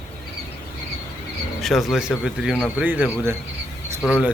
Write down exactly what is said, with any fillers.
Зараз Леся Петрівна прийде, буде справляти